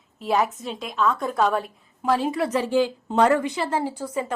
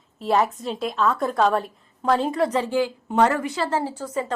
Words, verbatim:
ఈ యాక్సిడెంటే ఆఖరు కావాలి. మన ఇంట్లో జరిగే మరో విషాదాన్ని చూసేంత